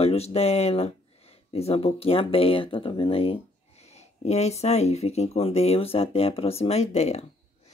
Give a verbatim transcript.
olhos dela. Fez uma boquinha aberta, tá vendo aí? E é isso aí. Fiquem com Deus. Até a próxima ideia.